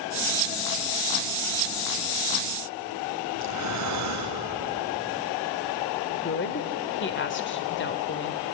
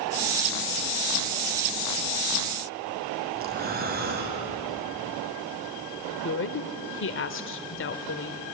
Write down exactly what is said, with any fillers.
"Good?" he asked doubtfully.